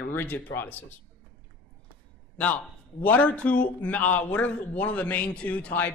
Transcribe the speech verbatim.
rigid processes. Now, what are two? Uh, what are one of the main two types